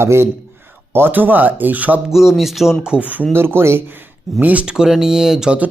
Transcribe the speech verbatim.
খাবেন, অথবা এই সবগুলো মিশ্রণ খুব সুন্দর করে মিক্সড করে নিয়ে যতটা